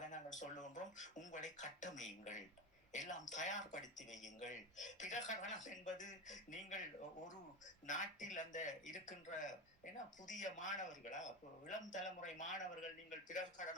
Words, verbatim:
நாங்கள் சொல்லுகின்றோம், உங்களை கட்டமையுங்கள், எல்லாம் தயார்படுத்தி வையுங்கள். பிரகடனம் என்பது நீங்கள் ஒரு நாட்டில் அந்த இருக்கின்ற ஏன்னா புதிய மாணவர்களா இளம் தலைமுறை மாணவர்கள் நீங்கள் பிரகடனம்